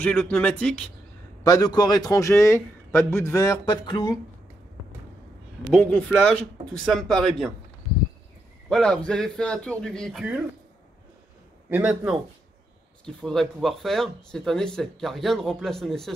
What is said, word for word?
Le pneumatique, pas de corps étranger, pas de bout de verre, pas de clous, bon gonflage, tout ça me paraît bien. Voilà, vous avez fait un tour du véhicule, mais maintenant, ce qu'il faudrait pouvoir faire, c'est un essai, car rien ne remplace un essai